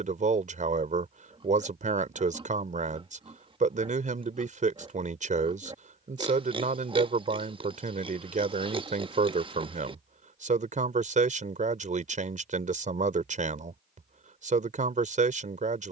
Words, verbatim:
divulge, however, was apparent to his comrades, but they knew him to be fixed when he chose, and so did not endeavor by importunity to gather anything further from him. So the conversation gradually changed into some other channel. So the conversation gradually